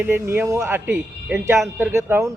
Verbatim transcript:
नियम व अटी यांच्या अंतर्गत राहून